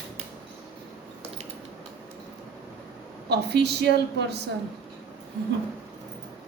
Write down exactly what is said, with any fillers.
official person